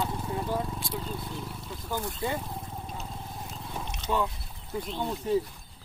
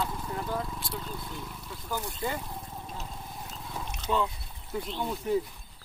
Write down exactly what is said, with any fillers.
Sénateur, toi aussi. Toi, c'est pas mouché. Toi, toi, c'est pas mouché.